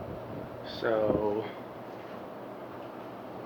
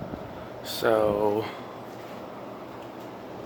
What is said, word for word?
So